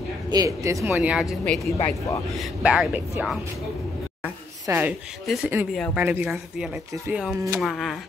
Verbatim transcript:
it this morning. I just made these bites fall. But alright, back to y'all. So this is the end of the video. But if you guys, if you like this video, mwah.